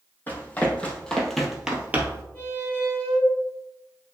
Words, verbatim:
(no speech)